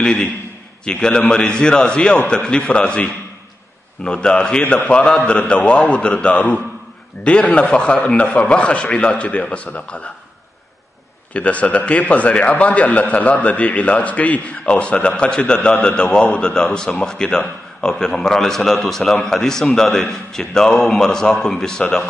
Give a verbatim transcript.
دي چې کله مریضي راځي او تکلیف راځي نو د هغې دپاره در دوا او در دارو ډېر نفع بخش علاج چې دی هغه صدقه ده چې د صدقې په ذریعه باندې الله تعالی د دې علاج کوي او صدقه چې ده دا د دوا او د دارو څخه مخکې ده او پیغمبر علیه الصلاة والسلام حدیث هم دا دی چې داو مرضاکم بالصدقه